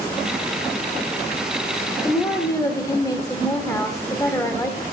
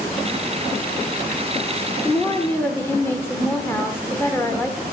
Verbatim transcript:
The more I knew of the inmates of Morehouse, the better I liked them.